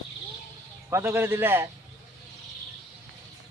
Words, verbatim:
কত করে দিলে?